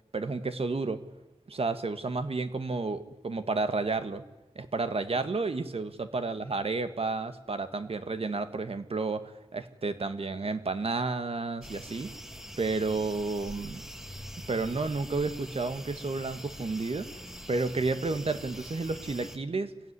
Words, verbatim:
pero es un queso duro. O sea, se usa más bien como, como para rallarlo. Es para rallarlo y se usa para las arepas, para también rellenar, por ejemplo, este, también empanadas y así. Pero, pero no, nunca había escuchado un queso blanco fundido. Pero quería preguntarte, entonces los chilaquiles